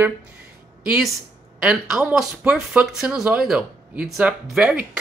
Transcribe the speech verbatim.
is an almost perfect sinusoidal. It's a very